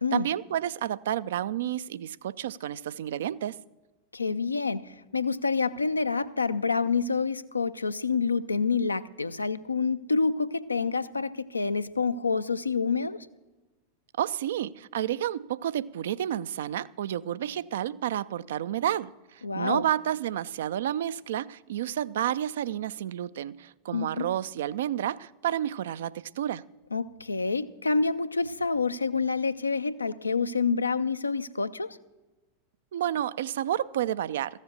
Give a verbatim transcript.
También Mm, puedes adaptar brownies y bizcochos con estos ingredientes. qué bien. Me gustaría aprender a adaptar brownies o bizcochos sin gluten ni lácteos. ¿Algún truco que tengas para que queden esponjosos y húmedos? Oh sí, agrega un poco de puré de manzana o yogur vegetal para aportar humedad. No Wow. batas demasiado la mezcla y usa varias harinas sin gluten, como arroz y almendra, para mejorar la textura. Ok. ¿Cambia mucho el sabor según la leche vegetal que usen brownies o bizcochos? Bueno, el sabor puede variar.